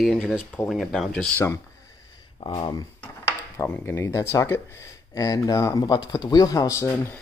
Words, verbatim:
The engine is pulling it down just some. Um, probably going to need that socket. And uh, I'm about to put the wheelhouse in.